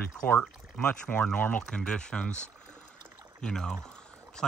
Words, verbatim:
report much more normal conditions, you know,